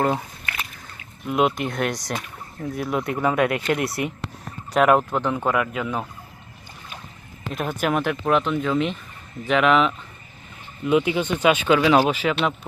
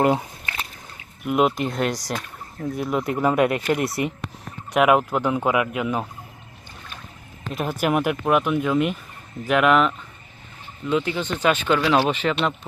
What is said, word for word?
বড় লতি হয়েছে, যে লতিগুলো আমরা রেখে দিছি চারা উৎপাদন করার জন্য। এটা হচ্ছে আমাদের পুরাতন জমি। যারা লতি কচু চাষ করবেন অবশ্যই আপনার